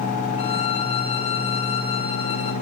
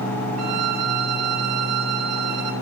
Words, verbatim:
(no speech)